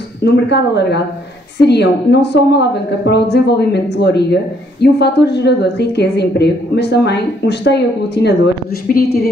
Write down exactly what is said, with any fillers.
no mercado alargado seriam não só uma alavanca para o desenvolvimento de Loriga e um fator gerador de riqueza e emprego, mas também um esteio aglutinador do espírito